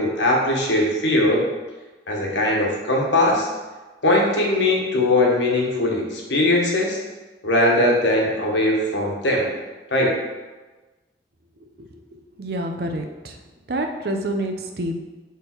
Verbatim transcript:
to appreciate fear as a kind of compass, pointing me toward meaningful experiences rather than away from them. Right? Yeah, correct. That resonates deep.